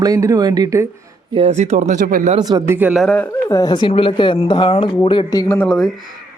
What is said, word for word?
കംപ്ലൈൻറ്റിന് വേണ്ടിയിട്ട് A C തുറന്നു വെച്ചപ്പോൾ എല്ലാവരും ശ്രദ്ധിക്കുക, എല്ലാവരും എ സിനുള്ളിലൊക്കെ എന്താണ് കൂടി കെട്ടിയിരിക്കണമെന്നുള്ളത്